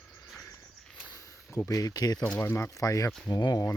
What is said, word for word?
กูเป เค สองร้อย มาร์คไฟครับโอ้